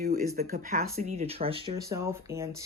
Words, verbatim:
is the capacity to trust yourself and